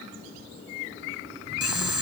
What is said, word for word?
(no speech)